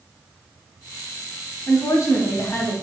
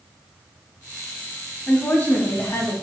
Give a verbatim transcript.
Unfortunately, I haven't.